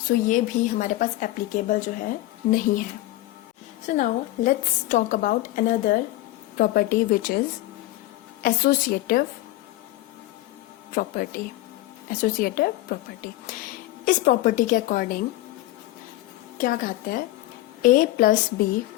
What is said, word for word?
सो so, ये भी हमारे पास एप्लीकेबल जो है नहीं है. So now let's talk about another property which is associative property. Associative property, इस प्रॉपर्टी के अकॉर्डिंग क्या कहते हैं, ए प्लस बी